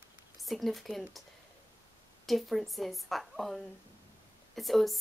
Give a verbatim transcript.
significant differences on, or